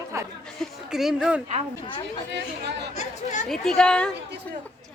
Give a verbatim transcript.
cream roll Ritika